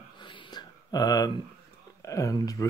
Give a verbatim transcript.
Um, and